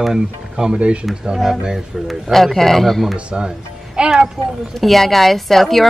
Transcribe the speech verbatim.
accommodations don't have names for theirs. At least they don't have them on the signs. And our pool was yeah, guys. So if you were